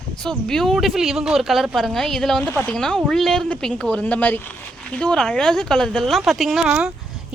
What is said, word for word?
So beautiful. இவங்க ஒரு colour பாருங்கள், இதில் வந்து பார்த்திங்கன்னா உள்ளேருந்து பிங்க் ஒரு இந்த மாதிரி, இது ஒரு அழகு கலர். இதெல்லாம் பார்த்திங்கன்னா